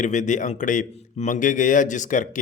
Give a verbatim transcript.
ਵੇਰਵੇ ਦੇ ਅੰਕੜੇ ਮੰਗੇ ਗਏ ਆ, ਜਿਸ ਕਰਕੇ